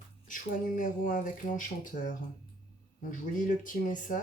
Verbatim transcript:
Choix numéro un avec l'enchanteur. Donc, je vous lis le petit message.